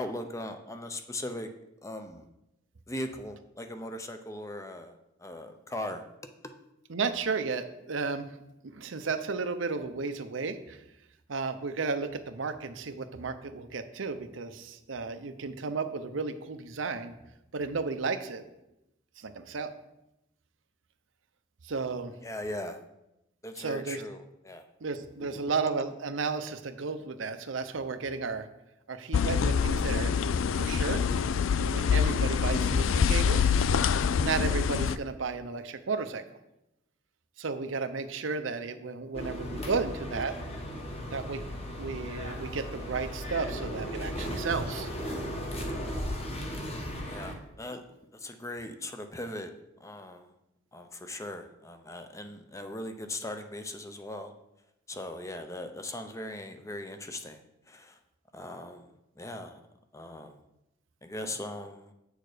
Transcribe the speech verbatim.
outlook uh, on the specific um, vehicle, like a motorcycle or a, a car? Not sure yet. Um, since that's a little bit of a ways away, uh, we're gonna look at the market and see what the market will get to because uh, you can come up with a really cool design, but if nobody likes it, it's not gonna sell. So Yeah, yeah, that's so very there's true. Yeah. there's there's a lot of analysis that goes with that. So that's why we're getting our our feedback that consider for sure. Everybody buys used cables. Not everybody's gonna buy an electric motorcycle. So we got to make sure that it when whenever we go into that, that we we we get the right stuff so that it actually sells. Yeah, that that's a great sort of pivot, um, um for sure, um, a- and a really good starting basis as well. So yeah, that that sounds very very interesting. Um, yeah, um, I guess um.